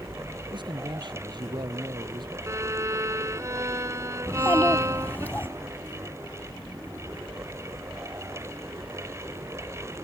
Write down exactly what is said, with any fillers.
This convention, as you well know, is... Thunder!